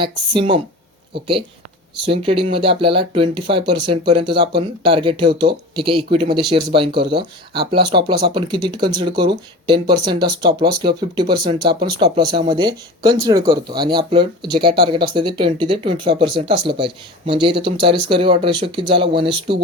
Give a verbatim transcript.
Maximum. Okay, swing ट्रेडिंगमध्ये आपल्याला twenty five पर्सेंटपर्यंतच आपण टार्गेट ठेवतो. ठीक आहे, इक्विटीमध्ये शेअर्स बाईंग करतो. आपला स्टॉप लॉस आपण किती कन्सिडर करू, टेन पर्सेंटचा स्टॉप लॉस किंवा फिफ्टी पर्सेंटचा आपण स्टॉप लॉस यामध्ये कन्सिडर करतो. आणि आपलं जे काय टार्गेट असतं ते ट्वेंटी ते ट्वेंटी फाय पर्सेंट असलं पाहिजे. म्हणजे इथे तुमचा रिस्क रिवॉर्ड रेशो किती झाला, वन एस टू